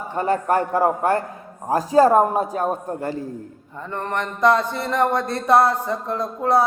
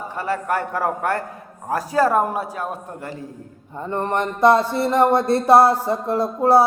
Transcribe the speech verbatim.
खाला काय करावं काय अशी रावणाची अवस्था झाली. हनुमंताशी नवदिता सकळ कुळा